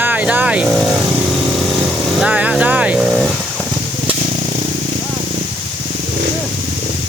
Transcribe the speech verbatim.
ได้ได้ได้ฮะได้